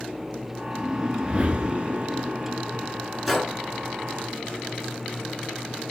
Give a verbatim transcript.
(no speech)